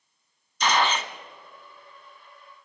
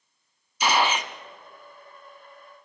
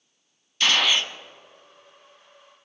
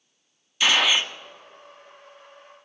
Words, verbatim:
(no speech)